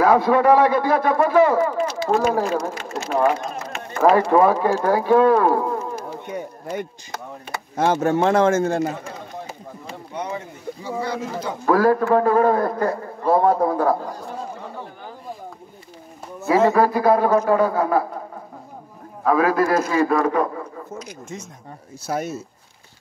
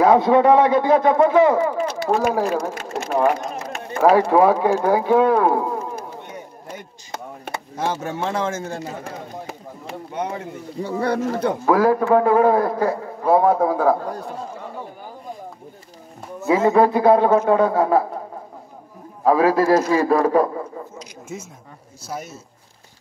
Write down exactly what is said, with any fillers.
Claps కొట్టాలా గట్టిగా చెప్పొద్దు. పూలే రైట్. Okay thank you. బ్రహ్మాండ పడింది అన్న. బుల్లెట్ బండి కూడా వేస్తే గోమాత ముందర ఎన్ని పెంచి కార్లు కొట్టడం కన్నా అభివృద్ధి చేసి దొరతో